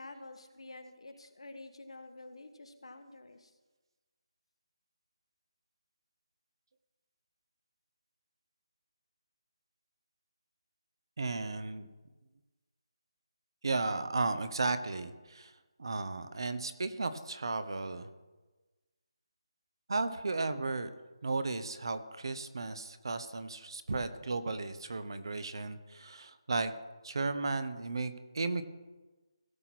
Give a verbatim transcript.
travels beyond its original religious boundaries. And yeah, um, exactly. Uh, and speaking of travel, have you ever noticed how Christmas customs spread globally through migration? Like German immig-